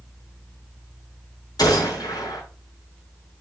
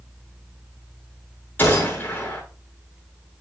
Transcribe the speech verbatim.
(no speech)